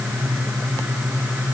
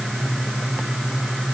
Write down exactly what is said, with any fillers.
(no speech)